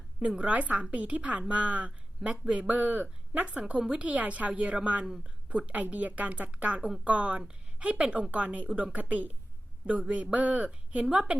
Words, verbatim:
หนึ่งร้อยสามปีที่ผ่านมาแม็กซ์เวเบอร์นักสังคมวิทยาชาวเยอรมันผุดไอเดียการจัดการองค์กรให้เป็นองค์กรในอุดมคติโดยเวเบอร์เห็นว่าเป็น